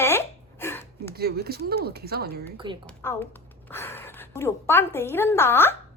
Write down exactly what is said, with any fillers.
에? 이제 왜 이렇게 성대모사 계산하냐 왜? 그니까. 아우. 우리 오빠한테 이른다?